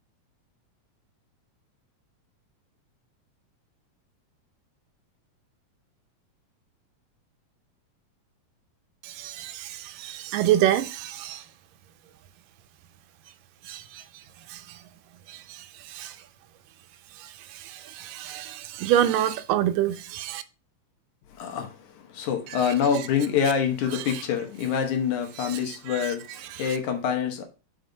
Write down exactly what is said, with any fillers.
Are you there? You're not audible. So uh, now bring A I into the picture. Imagine uh, families where A I companions